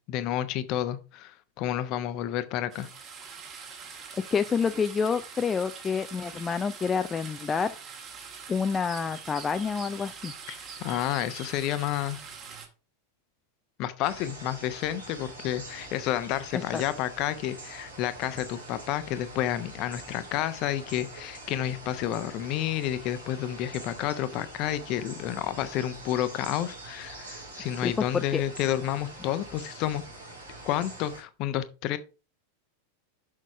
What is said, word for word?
de noche y todo, ¿cómo nos vamos a volver para acá? Es que eso es lo que yo creo que mi hermano quiere arrendar una cabaña o algo así. Ah, eso sería más, más fácil, más decente, porque eso de andarse para allá, Exacto. para acá, que la casa de tus papás, que después a, mi- a nuestra casa y que, que no hay espacio para dormir y de que después de un viaje para acá, otro para acá y que el- no, va a ser un puro caos. Si no Sí, hay pues porque, donde que dormamos todos, pues si somos, ¿cuántos? Un, dos, tres.